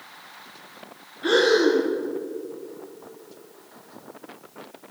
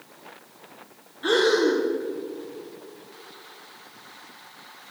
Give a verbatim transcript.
(no speech)